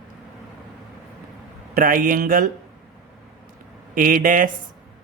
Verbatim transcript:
triangle A dash